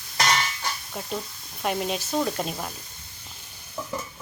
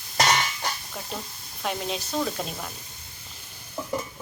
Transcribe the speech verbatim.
ఒక two five minutes ఉడకనివ్వాలి.